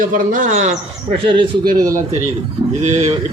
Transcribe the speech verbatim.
அப்புறம் தான் pressure sugar இதெல்லாம் தெரியுது. இது